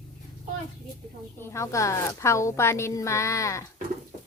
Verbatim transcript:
นี่เขาก็เผาปลานิลมา